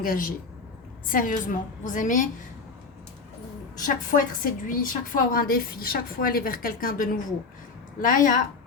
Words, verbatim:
engagé. Sérieusement, vous aimez chaque fois être séduit, chaque fois avoir un défi, chaque fois aller vers quelqu'un de nouveau. Là, il y a